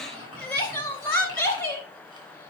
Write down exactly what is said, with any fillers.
They don't love me.